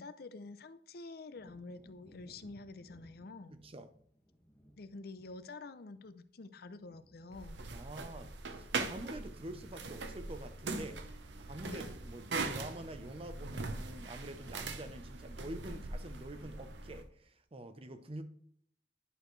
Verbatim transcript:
남자들은 상체를 아무래도 열심히 하게 되잖아요. 그쵸. 네, 근데 이 여자랑은 또 루틴이 다르더라고요. 아 아무래도 그럴 수밖에 없을 것 같은데 아무래도 뭐 드라마나 영화 보면 아무래도 남자는 진짜 넓은 가슴, 넓은 어깨, 어 그리고 근육